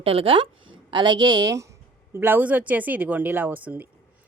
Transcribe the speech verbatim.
టోటల్గా. అలాగే బ్లౌజ్ వచ్చేసి ఇదిగోండి ఇలా వస్తుంది.